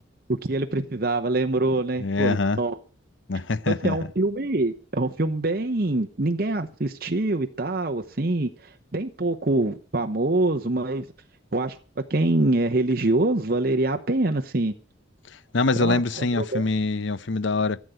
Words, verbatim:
O que ele precisava, lembrou, né? É, Pô, aham. não. Assim, é um filme, é um filme bem, ninguém assistiu e tal, assim, bem pouco famoso, mas eu acho que para quem é religioso valeria a pena, assim. Não, mas eu lembro Nossa, sim, é um filme, é um filme da hora.